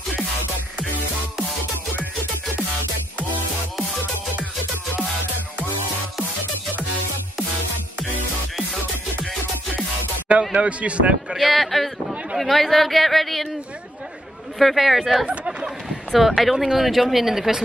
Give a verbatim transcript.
No, no excuses now. Yeah, I was, we might as well get ready and prepare ourselves. So I don't think I'm going to jump in in the Christmas